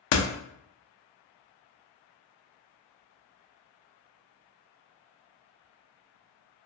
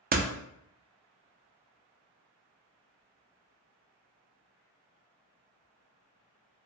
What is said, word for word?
(no speech)